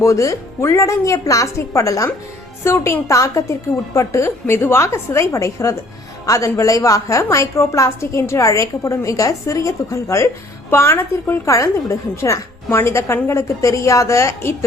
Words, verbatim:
போது உள்ளடங்கிய பிளாஸ்டிக் படலம் சூட்டின் தாக்கத்திற்கு உட்பட்டு மெதுவாக சிதைவடைகிறது. அதன் விளைவாக மைக்ரோ பிளாஸ்டிக் என்று அழைக்கப்படும் மிக சிறிய துகள்கள் பானத்திற்குள் கலந்து விடுகின்றன. மனித கண்களுக்கு தெரியாத